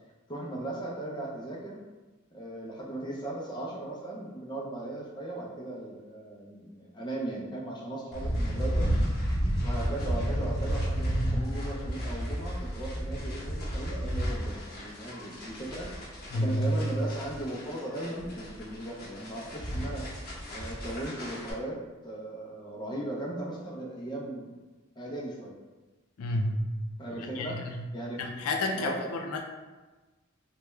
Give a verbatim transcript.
تروح المدرسه ترجع تذاكر أه لحد ما تيجي الساعه تسعة عشرة مثلا، بنقعد مع العيله شويه وبعد كده أه انام يعني فاهم، عشان اصحى اروح المدرسه وهكذا وهكذا وهكذا عشان يوم الخميس او الجمعه بتروح الناس دي فكره. كان دايما المدرسه عندي مرتبطه دايما بالوقت، يعني ما اعتقدش ان انا كونت ذكريات رهيبه جامده مثلا من ايام اعدادي شويه. امم فاهم يعني الفكره؟ يعني يعني حياتك عموما